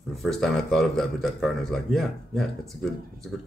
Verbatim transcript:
For the first time I thought of that with that card, and I was like, yeah, yeah, it's a good, it's a good